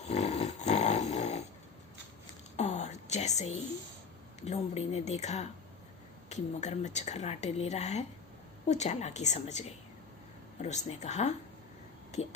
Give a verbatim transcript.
और जैसे ही लोमड़ी ने देखा कि मगरमच्छ खर्राटे ले रहा है, वो चालाकी समझ गई और उसने कहा कि